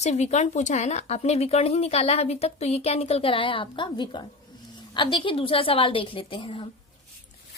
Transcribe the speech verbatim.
से विकर्ण पूछा है ना, आपने विकर्ण ही निकाला है अभी तक, तो ये क्या निकल कर आया आपका विकर्ण। अब देखिए दूसरा सवाल देख लेते हैं हम।